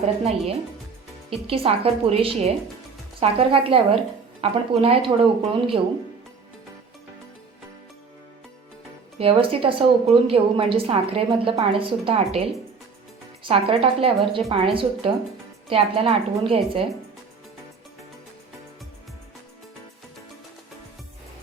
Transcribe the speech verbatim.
करत नाही आहे. इतकी साखर पुरेशी आहे. साखर घातल्यावर आपण पुन्हा हे थोडं उकळून घेऊ. व्यवस्थित असं उकळून घेऊ म्हणजे साखरेमधलं पाणीसुद्धा आटेल. साखर टाकल्यावर जे पाणी सुटतं ते आपल्याला आटवून घ्यायचं आहे.